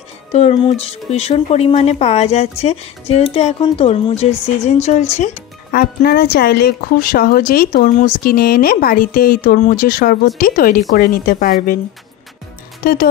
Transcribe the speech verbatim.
তরমুজ ভীষণ পরিমাণে পাওয়া যাচ্ছে, যেহেতু এখন তরমুজের সিজন চলছে। আপনারা চাইলে খুব সহজেই তরমুজ কিনে এনে বাড়িতে এই তরমুজের শরবতটি তৈরি করে নিতে পারবেন। তো